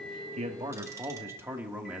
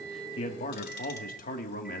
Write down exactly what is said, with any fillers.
He had bartered all his tardy romance